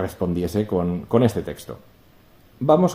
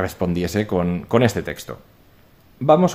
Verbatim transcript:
respondiese con, con este texto. Vamos